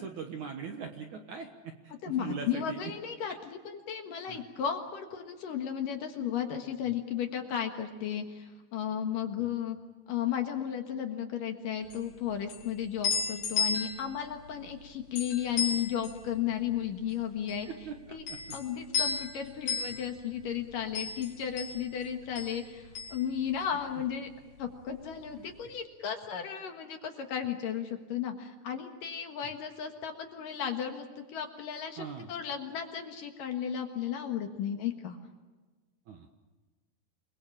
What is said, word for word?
होतो की मागणीच घातली का काय? आता मागणी मुलासाठी? वगैरे नाही घातली, पण ते मला हां. इतकं ऑकवर्ड करून सोडलं. म्हणजे आता सुरुवात अशी झाली, की "बेटा काय करते?" अ, मग अ, "माझ्या मुलाचं लग्न करायचं आहे. तो फॉरेस्टमध्ये जॉब करतो आणि आम्हाला पण एक शिकलेली आणि जॉब करणारी मुलगी हवी आहे. ती अगदीच कॉम्प्युटर फील्डमध्ये असली तरी चालेल, टीचर असली तरी चालेल." मी ना म्हणजे थक्कच झाले होते. कोणी इतकं सरळ म्हणजे कसं काय विचारू शकतो ना? आणि ते वय जसं असतं आपण थोडे लाजाळू असतो किंवा आपल्याला हां, शक्यतो लग्नाचा विषय काढलेला आपल्याला आवडत नाही, नाही का? हां.